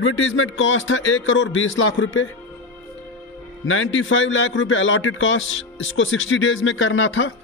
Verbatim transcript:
Advertisement cost था एक करोड़ बीस लाख रुपए, पचानवे लाख रुपए अलॉटेड कॉस्ट, इसको साठ डेज में करना था।